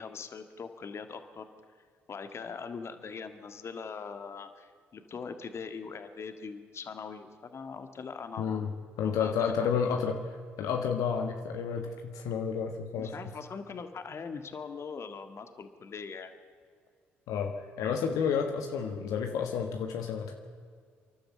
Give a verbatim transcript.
بس بتوع كليات اكتر. وبعد كده قالوا لا ده هي منزله لبتوع ابتدائي واعدادي وثانوي، فانا قلت لا انا امم انت ت- تقريبا هختار. القطر القطر ضاع عليك تقريبا، انت في ثالث ثانوي دلوقتي مش خلاص. عارف اصلا ممكن الحقها يعني ان شاء الله لما ادخل الكليه يعني. اه يعني مثلا في مجالات اصلا ظريفه اصلا ما بتاخدش مثلا وقت كتير.